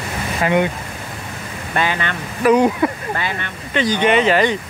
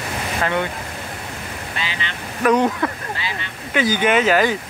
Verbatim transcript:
hai mươi. ba năm. Đu. ba năm. Cái gì ghê vậy?